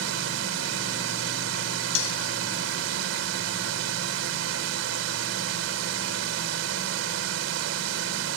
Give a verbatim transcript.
(no speech)